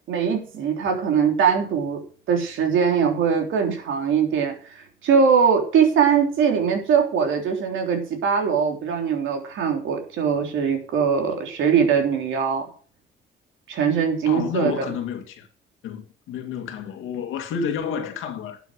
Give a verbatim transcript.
每一集它可能单独的时间也会更长一点。就第三季里面最火的就是那个吉巴罗，我不知道你有没有看过，就是一个水里的女妖，全身金色的。哦、我可能没有听，没有没有没有看过。我我水里的妖怪只看过